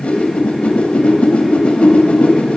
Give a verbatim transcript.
(no speech)